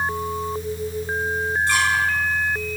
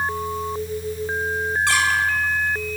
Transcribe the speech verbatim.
(no speech)